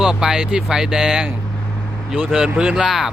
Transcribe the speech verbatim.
ทั่วไปที่ไฟแดงยูเทิร์นพื้นราบ